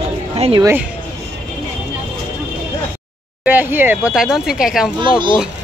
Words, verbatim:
Anyway, we are here, but I don't think I can vlog.